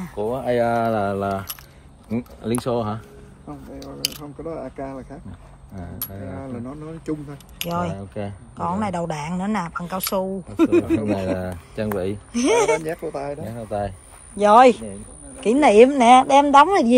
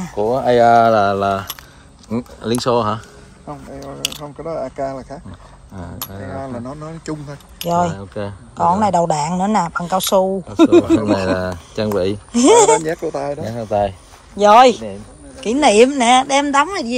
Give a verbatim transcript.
Của ai là là Liên Xô hả? Không, không cái đó là a ca là khác. À, à, là nó nó chung thôi. Rồi. À, ok. Còn này đầu đạn nữa nè, bằng cao su. Cao su. Cái này là trang bị. Nhát cổ tay đó. Nhát cổ tay. Rồi. Kỷ niệm nè, đem đóng là gì?